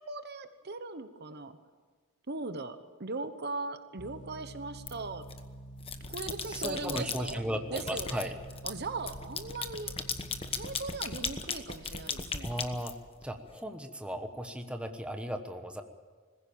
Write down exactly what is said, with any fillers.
で出るのかな。どうだ、了解、了解しました。これ別にそれ多分標準語だと思います。はい。あ、じゃあ、あんまり、英語では出にくいかもしれないですね。ああ、じゃあ、本日はお越しいただきありがとうございます。